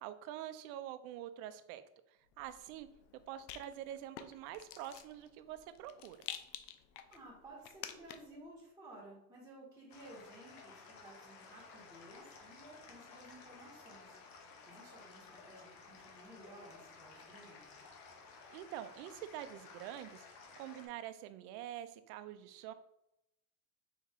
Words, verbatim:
alcance ou algum outro aspecto. Assim, eu posso trazer exemplos mais próximos do que você procura. Ah, pode ser do Brasil ou de fora, mas eu queria exemplos focados em rapidez e alcance das informações. Existe alguma estratégia que funciona melhor nesse caso? Então, em cidades grandes, combinar S M S, carros de som